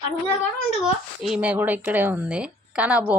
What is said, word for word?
ఈమె కూడా ఇక్కడే ఉంది కానీ ఆ